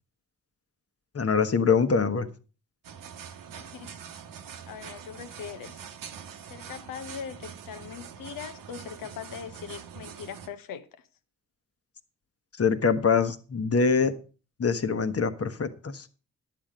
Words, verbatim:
Bueno, ahora sí pregúntame, pues. A ver, ¿qué prefieres? ¿Ser capaz de detectar mentiras o ser capaz de decir mentiras perfectas? Ser capaz de decir mentiras perfectas.